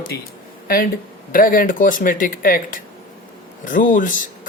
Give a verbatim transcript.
and Drug and Cosmetic Act rules